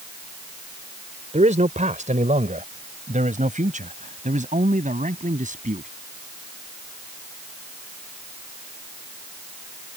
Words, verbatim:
There is no past any longer. There is no future. There is only the rankling dispute.